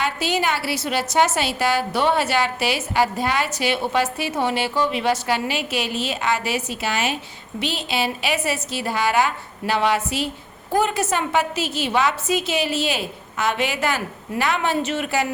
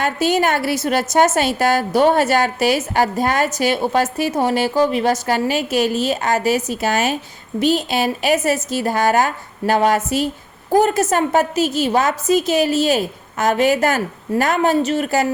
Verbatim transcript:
भारतीय नागरिक सुरक्षा संहिता दो हज़ार तेईस अध्याय छह उपस्थित होने को विवश करने के लिए आदेशिकाएं बी एन एस एस की धारा नवासी कुर्क संपत्ति की वापसी के लिए आवेदन नामंजूर करने